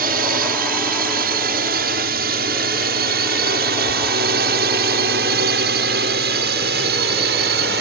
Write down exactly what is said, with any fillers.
(no speech)